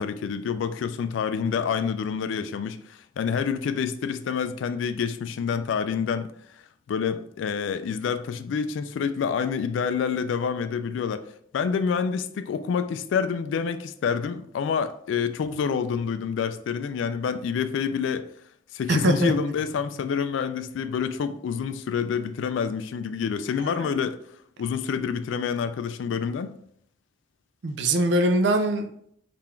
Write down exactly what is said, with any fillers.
hareket ediyor. Bakıyorsun tarihinde aynı durumları yaşamış. Yani her ülkede ister istemez kendi geçmişinden, tarihinden böyle e, izler taşıdığı için sürekli aynı ideallerle devam edebiliyorlar. Ben de mühendislik okumak isterdim demek isterdim ama e, çok zor olduğunu duydum derslerinin. Yani ben İBF'yi bile sekizinci yılımdaysam sanırım mühendisliği böyle çok uzun sürede bitiremezmişim gibi geliyor. Senin var mı öyle uzun süredir bitiremeyen arkadaşın bölümden? Bizim bölümden